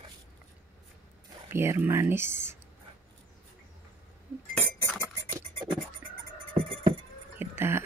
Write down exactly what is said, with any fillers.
biar manis. Kita